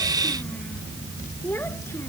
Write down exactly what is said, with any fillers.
Your turn.